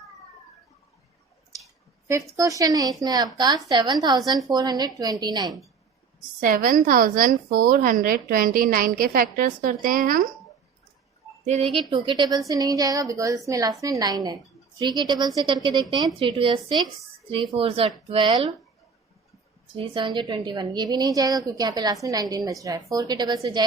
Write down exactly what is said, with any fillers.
Fifth question है इसमें आपका seven thousand four hundred twenty nine seven thousand four hundred twenty nine के factors करते हैं हम। ये देखिए टू के टेबल से नहीं जाएगा बिकॉज इसमें लास्ट में नाइन है। थ्री के टेबल से करके देखते हैं। थ्री टू या सिक्स, थ्री फोर ज़ा ट्वेल्व, थ्री सेवन जो ट्वेंटी वन, ये भी नहीं जाएगा क्योंकि यहाँ पे लास्ट में नाइनटीन बच रहा है। फोर के टेबल से जाएगा